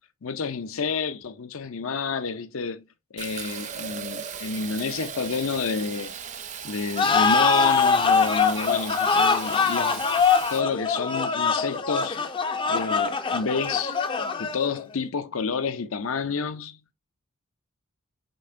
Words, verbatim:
muchos insectos, muchos animales, ¿viste? Eh, en, en Indonesia está lleno de, de, de monos, de, bueno, eh, los- todo lo que son insectos, eh, ves de todos tipos, colores y tamaños.